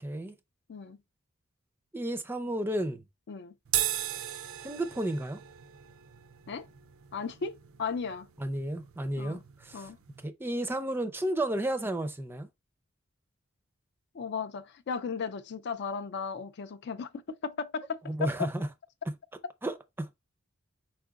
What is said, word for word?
오케이. 음. 이 사물은 음. 핸드폰인가요? 에? 아니? 아니야. 아니에요? 아니에요? 어, 어. 오케이. 이 사물은 충전을 해야 사용할 수 있나요? 어, 맞아. 야, 근데 너 진짜 잘한다. 어, 계속 해봐. 어, 뭐야?